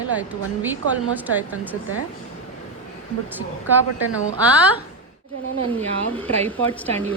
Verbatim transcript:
ಎಲ್ಲ ಆಯಿತು, one week almost ಆಯ್ತು ಅನಿಸುತ್ತೆ. ಬಟ್ ಸಿಕ್ಕಾಪಟ್ಟೆ ನಾವು ಆ ಜನ ನಾನು ಯಾವ ಟ್ರೈಪಾಡ್ ಸ್ಟ್ಯಾಂಡ್